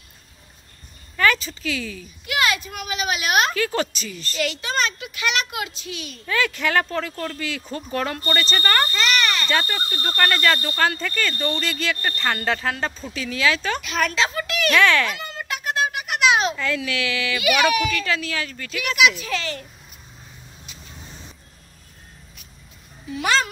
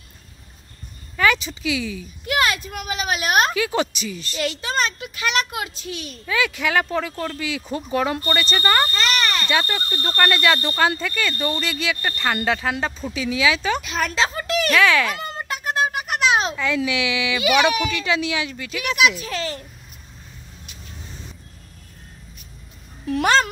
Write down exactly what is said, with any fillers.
এই ছুটকি কি হয়েছে মা বলে বলো কি করছিস? এই তো মা একটু খেলা করছি। এই খেলা পরে করবি, খুব গরম পড়েছে না? হ্যাঁ। যা তো একটু দোকানে যা, দোকান থেকে দৌড়ে গিয়ে একটা ঠান্ডা ঠান্ডা ফুটি নিয়ে আয় তো। ঠান্ডা ফুটি? হ্যাঁ। টাকা দাও টাকা দাও। এই নে বড় ফুটিটা নিয়ে আসবি, ঠিক আছে? মা